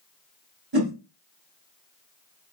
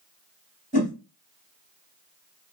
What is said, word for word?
(no speech)